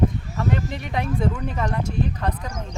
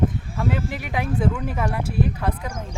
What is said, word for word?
हमें अपने लिए टाइम ज़रूर निकालना चाहिए, खासकर महिला